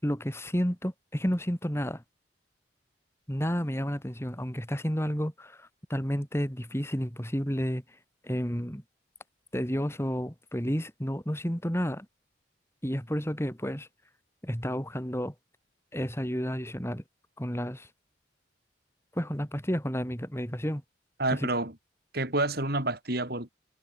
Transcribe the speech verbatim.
Lo que siento es que no siento nada. Nada me llama la atención, aunque está haciendo algo totalmente difícil, imposible, em, tedioso, feliz, no, no siento nada. Y es por eso que pues estaba buscando esa ayuda adicional con las, pues con las pastillas, con la medica- medicación. A ver, Así, pero ¿qué puede hacer una pastilla por